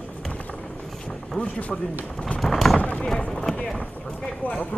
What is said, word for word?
Ручки подними. Пускай